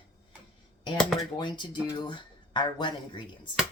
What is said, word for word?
And we're going to do our wet ingredients.